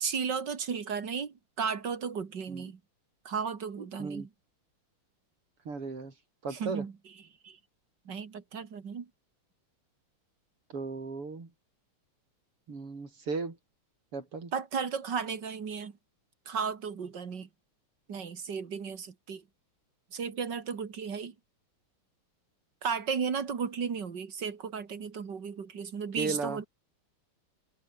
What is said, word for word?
छीलो तो छिलका नहीं, काटो तो गुठली हम्म, नहीं, खाओ तो गूदा नहीं। हम्म, अरे यार, पत्थर। नहीं, पत्थर तो नहीं। तो हम्म, सेब, एप्पल। पत्थर तो खाने का ही नहीं है। खाओ तो गूदा नहीं। नहीं, सेब भी नहीं हो सकती। सेब के अंदर तो गुठली है ही। काटेंगे ना तो गुठली नहीं होगी, सेब को काटेंगे तो होगी गुठली, उसमें तो बीज केला। तो हो।